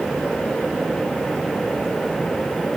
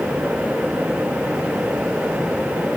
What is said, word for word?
(no speech)